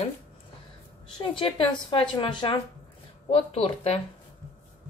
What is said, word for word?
Și începem să facem așa o turtă.